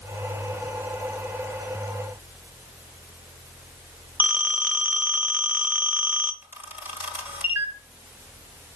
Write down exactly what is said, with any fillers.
(no speech)